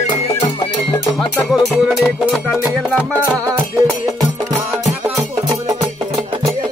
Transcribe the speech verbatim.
అత్త కొడుకులు నీకు తల్లి ఎల్లమ్మ దేవి ఎల్లమ్మ